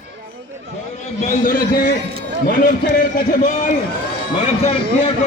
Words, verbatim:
বল ধরেছে মানব স্যারের কাছে বল, মানব স্যার